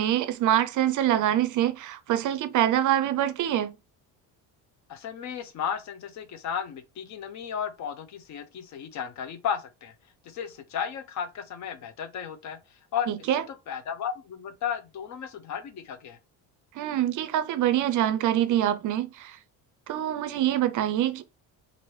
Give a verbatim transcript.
में smart sensor लगाने से फसल की पैदावार भी बढ़ती है। असल में स्मार्ट सेंसर से किसान मिट्टी की नमी और पौधों की सेहत की सही जानकारी पा सकते हैं, जिससे सिंचाई और खाद का समय बेहतर तय होता है। और ठीक है। इससे तो पैदावार और गुणवत्ता दोनों में सुधार भी दिखा गया है। हम्म, ये काफी बढ़िया जानकारी दी आपने। तो मुझे ये बताइए कि